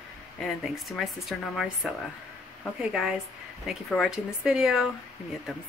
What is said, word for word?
And thanks to my sister-in-law Marcella. Okay guys, thank you for watching this video. Give me a thumbs